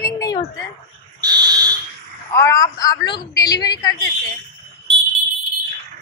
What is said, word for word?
नहीं होते और आप आप लोग डिलीवरी कर देते।